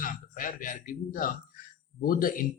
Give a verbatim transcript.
amplifier, we are giving the both the input